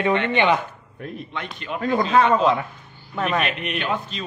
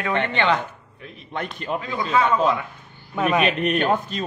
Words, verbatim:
ดูเงียบๆอ่ะเฮ้ยไลค์คีออสไม่มีคนพากมาก่อนนะไม่ไม่คีออสสกิล